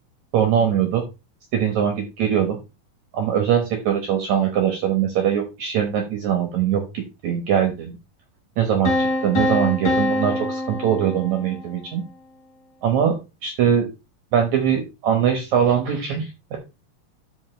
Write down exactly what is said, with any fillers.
Sorun olmuyordu. İstediğim zaman gidip geliyordum. Ama özel sektörde çalışan arkadaşlarım mesela yok iş yerinden izin aldın, yok gittin, geldin. Ne zaman çıktın, ne zaman girdin bunlar çok sıkıntı oluyordu onların eğitimi için. Ama işte bende bir anlayış sağlandığı için